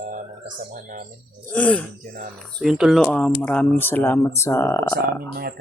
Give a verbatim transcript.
uh, mga kasamahan namin, sa video namin. So yun tol, no, uh, maraming salamat sa